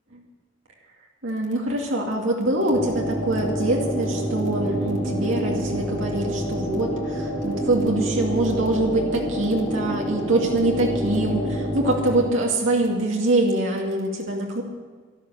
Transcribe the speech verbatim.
Э, ну хорошо, а вот было у тебя такое в детстве, что, м, тебе родители говорили, что вот твой будущий муж должен быть таким-то и точно не таким? Ну, как-то вот, э, свои убеждения они на тебя накл